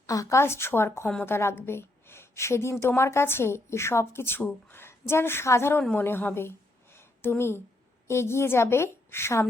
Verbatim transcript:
আকাশ ছোঁয়ার ক্ষমতা রাখবে। সেদিন তোমার কাছে এ সব কিছু যেন সাধারণ মনে হবে। তুমি এগিয়ে যাবে সামনে।